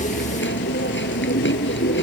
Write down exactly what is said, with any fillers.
(no speech)